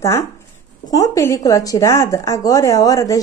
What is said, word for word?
tá? Com a película tirada, agora é a hora da